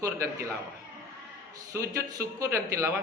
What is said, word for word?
syukur dan tilawah. Sujud syukur dan tilawah